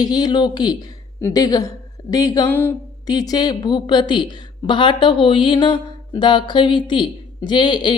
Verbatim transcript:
ही लोकी दिग दिगंतीचे भूपती भाट होईन दाखविती जे